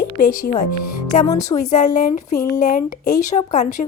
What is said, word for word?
বেশি হয়। যেমন সুইজারল্যান্ড, ফিনল্যান্ড এই সব কান্ট্রি